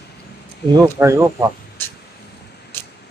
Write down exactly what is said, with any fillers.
Юҡа, юҡа.